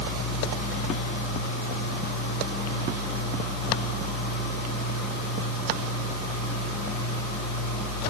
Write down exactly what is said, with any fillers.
(no speech)